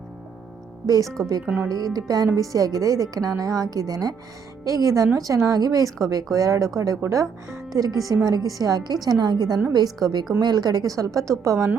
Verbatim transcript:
ಬೇಯಿಸ್ಕೋಬೇಕು. ನೋಡಿ ಇದು ಪ್ಯಾನ್ ಬಿಸಿಯಾಗಿದೆ, ಇದಕ್ಕೆ ನಾನು ಹಾಕಿದ್ದೇನೆ. ಈಗ ಇದನ್ನು ಚೆನ್ನಾಗಿ ಬೇಯಿಸ್ಕೋಬೇಕು. ಎರಡು ಕಡೆ ಕೂಡ ತಿರುಗಿಸಿ ಮರುಗಿಸಿ ಹಾಕಿ ಚೆನ್ನಾಗಿ ಇದನ್ನು ಬೇಯಿಸ್ಕೋಬೇಕು. ಮೇಲ್ಗಡೆಗೆ ಸ್ವಲ್ಪ ತುಪ್ಪವನ್ನು